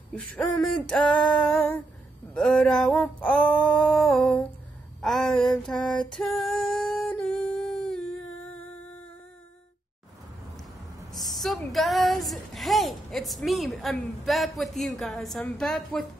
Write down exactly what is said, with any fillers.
You shut me down, but I won't fall. I am titanium. Sup guys? Hey, it's me. I'm back with you guys. I'm back with